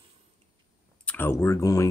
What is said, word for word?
Uh, we're going